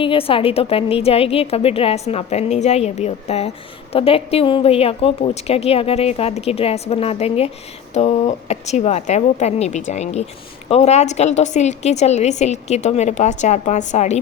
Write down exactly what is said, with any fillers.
ठीक है, साड़ी तो पहननी जाएगी, कभी ड्रेस ना पहननी जाए, ये भी होता है। तो देखती हूँ भैया को पूछ के कि अगर एक आध की ड्रेस बना देंगे तो अच्छी बात है, वो पहननी भी जाएंगी। और आजकल तो सिल्क की चल रही, सिल्क की तो मेरे पास चार पांच साड़ी